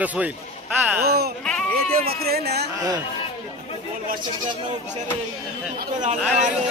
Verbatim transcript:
होईल हे जे बकरे ना